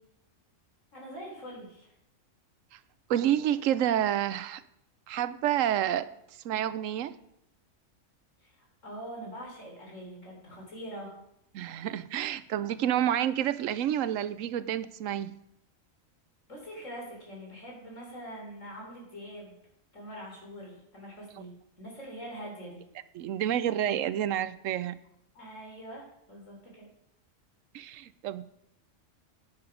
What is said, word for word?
انا زي الفل. قوليلي كده، حابة تسمعي أغنية؟ اه، انا بعشق الاغاني، بجد خطيره. طب ليكي نوع معين كده في الأغاني ولا اللي بيجي قدامك تسمعيه؟ بصي، الكلاسيك يعني بحب مثلا عمرو دياب، تامر عاشور، تامر حسني، الناس اللي هي الهاديه دي. الدماغ الرايقة دي أنا عارفاها. ايوه بالظبط كده. طب